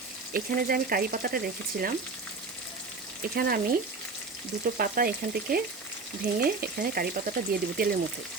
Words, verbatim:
এখানে যে আমি কারি পাতাটা রেখেছিলাম, এখানে আমি দুটো পাতা এখান থেকে ভেঙে এখানে কারি পাতাটা দিয়ে দেবো তেলের মধ্যে।